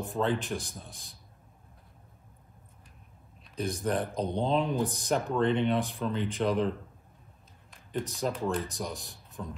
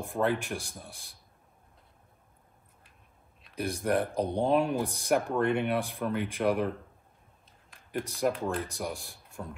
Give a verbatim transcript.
Self-righteousness is that along with separating us from each other, it separates us from